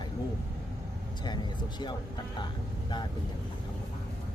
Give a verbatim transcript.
ถ่ายรูปแชร์ในโซเชียลต่างๆได้เป็นอย่างไรครับ